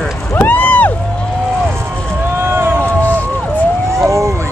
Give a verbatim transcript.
Woo!